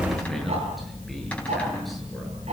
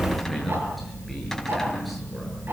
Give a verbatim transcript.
may not be taxed or